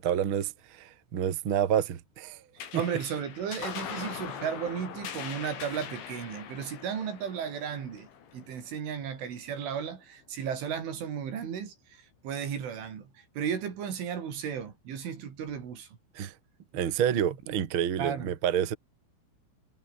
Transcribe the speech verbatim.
tabla no es, no es nada fácil. Hombre, sobre todo es difícil surfear bonito y con una tabla pequeña, pero si te dan una tabla grande y te enseñan a acariciar la ola, si las olas no son muy grandes, puedes ir rodando. Pero yo te puedo enseñar buceo, yo soy instructor de buzo. En serio, increíble, Claro. me parece